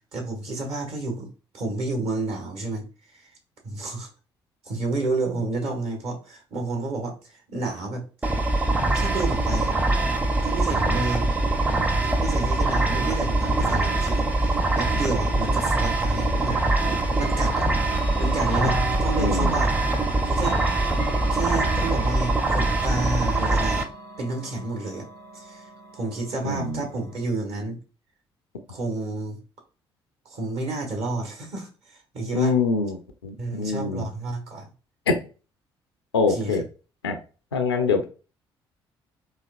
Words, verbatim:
แต่ผมคิดสภาพถ้าอยู่ผมไปอยู่เมืองหนาวใช่ไหมผมผมยังไม่รู้เลยผมจะทำไงเพราะบางคนเขาบอกว่าหนาวแบบแค่เดินออกไปอะถ้าไม่ใส่ถุงมือไม่ใส่เสื้อกันหนาวไม่ใส่ถุงเท้าไม่ใส่รองเท้าแป๊บเดียวอะมันจะฟอดไปมันมันกัดอะมันกัดเลยแบบต้องเดินเข้าบ้านแค่แค่ต้องบอกว่าไงขนตาหรืออะไรเป็นน้ำแข็งหมดเลยอะผมคิดสภาพถ้าผมไปอยู่อย่างนั้นคงคงไม่น่าจะรอดไม่คิดอืว่ามอืมอืชอบมร้อนมากกว่าโอโอเคเคอ่ะถ้างั้นเดี๋ยว